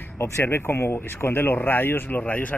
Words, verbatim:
Observe cómo esconde los radios, los radios